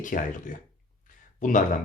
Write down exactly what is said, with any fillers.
ikiye ayrılıyor. Bunlardan